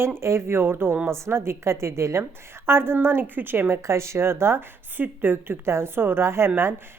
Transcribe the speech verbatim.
ev yoğurdu olmasına dikkat edelim. Ardından iki üç yemek kaşığı da süt döktükten sonra hemen